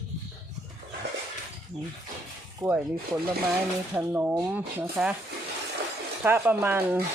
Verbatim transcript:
มีกล้วยมีผลไม้มีขนมนะคะพระประมาณ